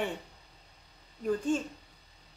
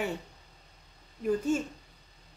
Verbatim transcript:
อยู่ที่